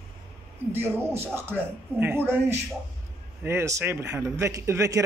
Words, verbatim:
ندير رؤوس اقلام ونقول راني نشفى. ايه صعيب الحال. الذاكره